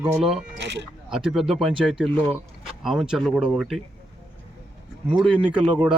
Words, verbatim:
గోలో అతిపెద్ద పంచాయతీల్లో ఆమంచర్లు కూడా ఒకటి. మూడు ఎన్నికల్లో కూడా